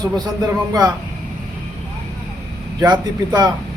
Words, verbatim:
శుభ సందర్భంగా జాతిపిత